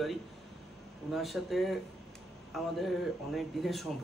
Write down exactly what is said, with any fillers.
ওনার সাথে আমাদের অনেক দিনের সম্পর্ক।